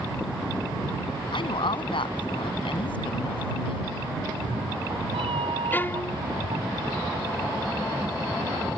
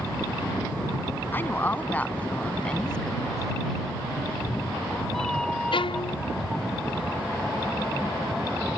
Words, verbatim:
I know all about many streams.